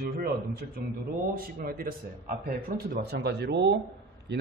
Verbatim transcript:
흘러 넘칠 정도로 시공을 해드렸어요. 앞에 프론트도 마찬가지로